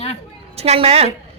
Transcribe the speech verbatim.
Ngang nè.